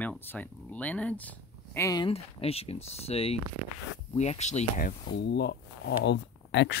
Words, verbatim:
Mount Saint Leonard's, and as you can see, we actually have a lot of actual